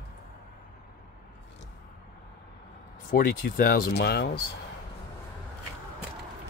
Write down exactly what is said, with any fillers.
forty-two thousand miles.